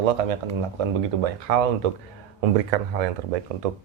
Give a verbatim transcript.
Allah, kami akan melakukan begitu banyak hal untuk memberikan hal yang terbaik untuk